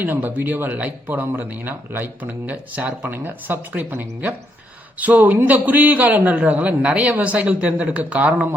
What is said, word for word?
நம்ம வீடியோவை லைக் போடாமல் இருந்தீங்கன்னா லைக் பண்ணுங்க, ஷேர் பண்ணுங்க, சப்ஸ்கிரைப் பண்ணுங்க. ஸோ இந்த குறுகிய கால நல் ரகங்களை நிறைய விவசாயிகள் தேர்ந்தெடுக்க காரணம்